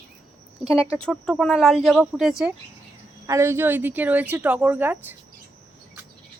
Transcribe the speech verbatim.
এখানে একটা ছোট্ট পোনা লাল জবা ফুটেছে, আর ওই যে ওইদিকে রয়েছে টগর গাছ।